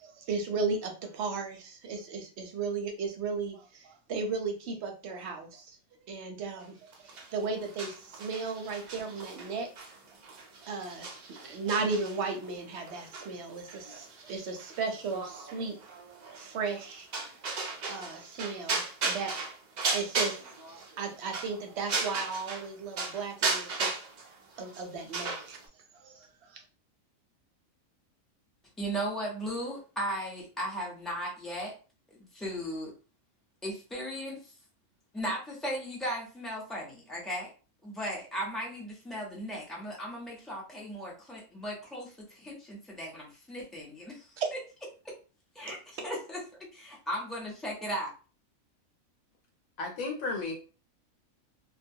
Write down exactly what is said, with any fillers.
it's really up to par. It's, it's, it's, it's really, it's really, they really keep up their house. And um, the way that they smell right there on that neck, uh, not even white men have that smell. It's a, it's a special, sweet, fresh uh, smell. That it's just, I, I think that that's why I always love a black man of, of that neck. You know what, Blue? I I have not yet to experience, not to say you guys smell funny, okay? But I might need to smell the neck. I'm gonna I'm gonna make sure I pay more cl- more close attention to that when I'm sniffing, you know? I'm gonna check it out. I think for me,